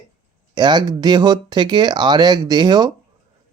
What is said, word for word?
এক দেহ থেকে আর এক দেহ